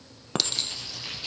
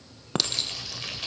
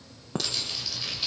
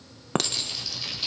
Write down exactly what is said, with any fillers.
(no speech)